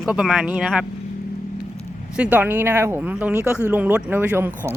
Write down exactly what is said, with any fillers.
ก็ประมาณนี้นะครับซึ่งตอนนี้นะครับผมตรงนี้ก็คือลงรถนะผู้ชมของ